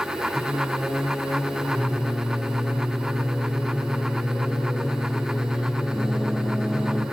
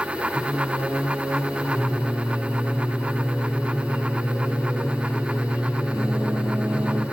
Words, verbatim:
(no speech)